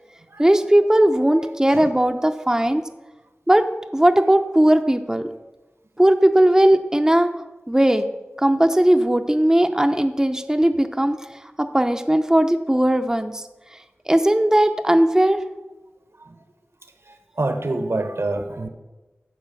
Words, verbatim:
Rich people won't care about the fines, but what about poor people? Poor people will, in a way, compulsory voting may unintentionally become a punishment for the poor ones. Isn't that unfair? Uh, true, but uh,